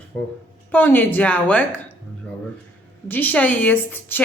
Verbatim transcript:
Poniedziałek. Poniedziałek. Dzisiaj jest